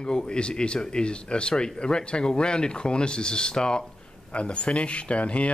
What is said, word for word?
Is, is, a, is a, sorry, a rectangle rounded corners is the start and the finish down here.